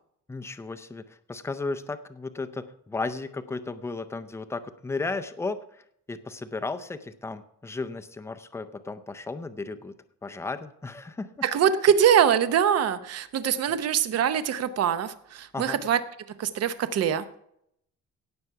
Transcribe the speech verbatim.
Ничего себе. Рассказываешь так, как будто это в Азии какой-то было, там, где вот так вот ныряешь, оп, и пособирал всяких там живности морской, потом пошел на берегу, так пожарил. Так вот к и делали, да. Ну, то есть мы, например, собирали этих рапанов, мы их Ага. отваривали на костре в котле.